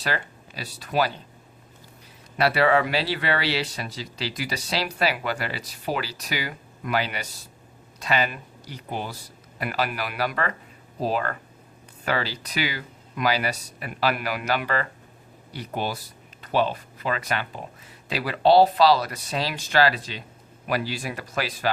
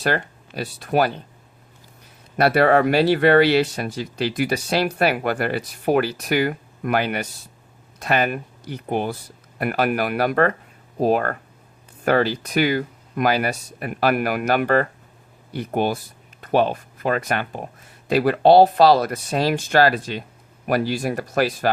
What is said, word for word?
answer is twenty. Now there are many variations. They do the same thing, whether it's forty-two minus ten equals an unknown number, or thirty-two minus an unknown number equals twelve, for example. They would all follow the same strategy when using the place value.